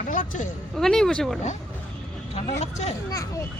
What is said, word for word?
ঠান্ডা লাগছে? ওখানেই বসে পড়ো। ঠান্ডা লাগছে?